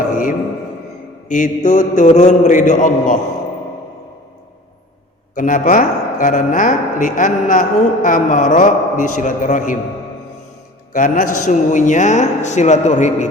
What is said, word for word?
itu turun ridho Allah. Kenapa? Karena li'annahu amara bi silaturahim. Karena sesungguhnya silaturahim